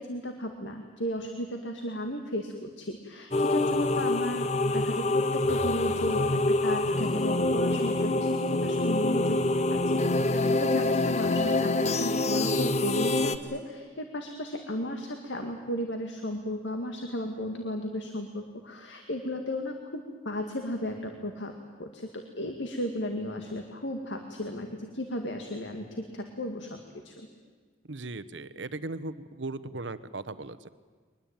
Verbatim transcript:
চিন্তাভাবনা যে অসুবিধাটা আসলে আমি ফেস করছি। এটার জন্য তো আমার দেখা যায় প্রত্যেকটা দিনের যে একটা কাজ থাকে বা পড়াশোনা করছি সেটাতে আসলে মনোযোগ দিতে পারছি না। তো যার জন্য মানসিক চাপটা কিন্তু অনেক বেশি বেড়ে যাচ্ছে। এর পাশাপাশি আমার সাথে আমার পরিবারের সম্পর্ক, আমার সাথে আমার বন্ধু-বান্ধবের সম্পর্ক এগুলাতেও না খুব বাজেভাবে একটা প্রভাব পড়ছে। তো এই বিষয়গুলা নিয়েও আসলে খুব ভাবছিলাম আরকি যে কিভাবে আসলে আমি ঠিকঠাক করব সবকিছু। জি, জি। এটা কিন্তু খুব গুরুত্বপূর্ণ একটা কথা বলেছেন।